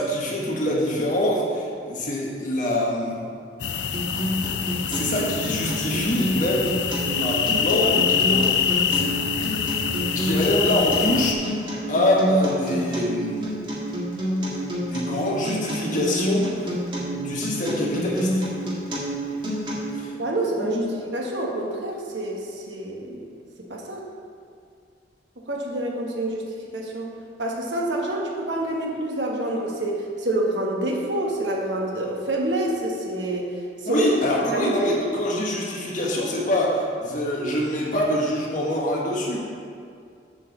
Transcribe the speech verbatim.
Ce qui fait toute la différence, c'est la... c'est ça qui justifie même un mort qui est là en touche à des, des grandes justifications du système capitaliste. Ah non, c'est pas une justification, au contraire, c'est pas ça. Pourquoi tu dirais que c'est une justification? Parce que sans argent, tu ne peux pas gagner plus d'argent. Donc c'est le grand défaut, c'est la grande faiblesse. Oui, alors oui, non, mais quand je dis justification, c'est pas, je ne mets pas le jugement moral dessus.